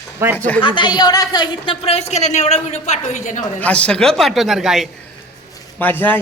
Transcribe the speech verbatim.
आता एवढा इथनं प्रवेश केल्याने एवढा व्हिडिओ पाठव हिच्या नवऱ्याला. हा सगळं पाठवणार काय माझ्या